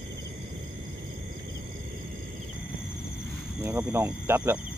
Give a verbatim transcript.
นี่ครับพี่น้องจับแล้ว